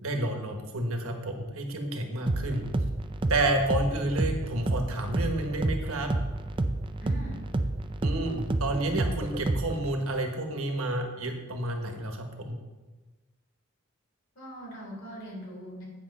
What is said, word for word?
ได้หล่อหลอมคุณนะครับผมให้เข้มแข็งมากขึ้นแต่ก่อนอื่นเลยผมขอถามเรื่องหนึ่งได้ไหมครับอืมตอนนี้เนี่ยคุณเก็บข้อมูลอะไรพวกนี้มาเยอะประมาณไหนแล้วครับผมก็เราก็เรียนรู้